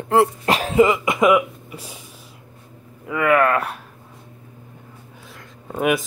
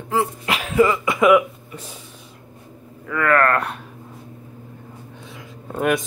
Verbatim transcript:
This